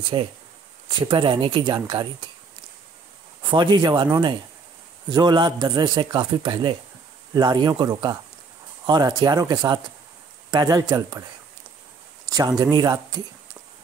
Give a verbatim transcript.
से छिपे रहने की जानकारी थी। फौजी जवानों ने ज़ोला दर्रे से काफ़ी पहले लारियों को रोका और हथियारों के साथ पैदल चल पड़े। चांदनी रात थी।